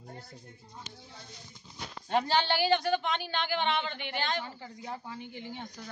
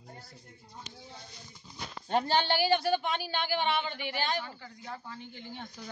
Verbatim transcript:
रमजान लगे जब से तो पानी ना के बराबर दे रहे हैं। कर दिया पानी के लिए।